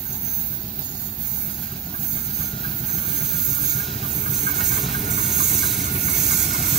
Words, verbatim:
(no speech)